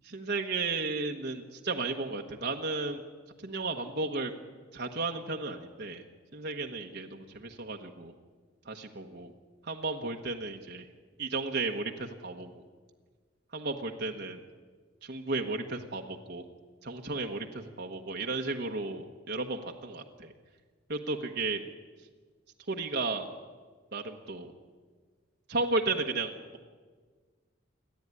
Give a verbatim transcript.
신세계는 진짜 많이 본 것 같아. 나는 같은 영화 반복을 자주 하는 편은 아닌데, 신세계는 이게 너무 재밌어가지고 다시 보고, 한 번 볼 때는 이제 이정재에 몰입해서 봐보고, 한 번 볼 때는 중부에 몰입해서 봐보고, 정청에 몰입해서 봐보고, 이런 식으로 여러 번 봤던 것 같아. 그리고 또 그게 스토리가 나름 또, 처음 볼 때는 그냥